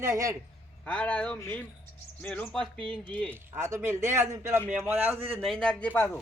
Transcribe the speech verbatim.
ને હેડ હા રાજો મીમ મેલું પાસ પીન જી આ તો મેલ દે આ પેલા મહેમાન આવશે નહીં નાખજે પાછો